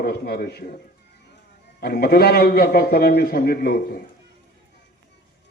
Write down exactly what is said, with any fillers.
असणारं शहर आणि मतदानाला जात असताना मी सांगितलं होतं